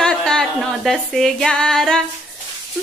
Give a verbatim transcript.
सात आठ नौ दस से ग्यारह।